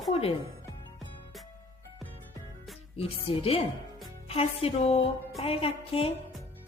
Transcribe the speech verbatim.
코를. 입술은 팥으로 빨갛게